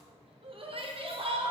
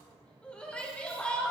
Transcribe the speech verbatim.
(no speech)